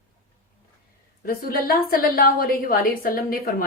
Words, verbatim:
रसूलुल्लाह सल्लल्लाहु अलैहि वसल्लम ने फरमाया,